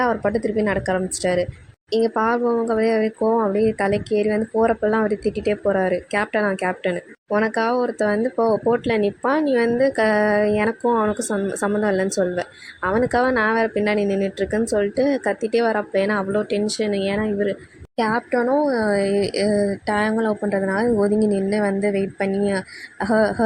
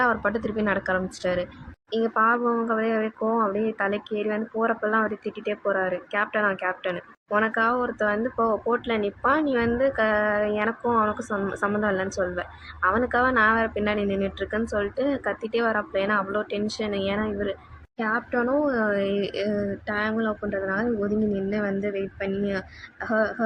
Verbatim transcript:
அவர் பாட்டு திருப்பி நடக்க ஆரம்பிச்சிட்டாரு. இங்கே பார்வங்க வரைக்கும் அப்படியே தலைக்கு ஏறி வந்து போகிறப்பெல்லாம் அவர் திட்டிகிட்டே போகிறாரு, கேப்டனா கேப்டனு உனக்காக ஒருத்த வந்து போ போட்டில் நிற்பான், நீ வந்து க எனக்கும் அவனுக்கும் சம் சம்மந்தம் இல்லைன்னு சொல்வேன், அவனுக்காக நான் வேறு பின்னாடி நின்றுட்டுருக்கேன்னு சொல்லிட்டு கத்திகிட்டே வரப்போ. ஏன்னா அவ்வளோ டென்ஷன். ஏன்னா இவர் கேப்டனும் டேங்கில் ஓப்பன்றதுனால ஒதுங்கி நின்று வந்து வெயிட் பண்ணி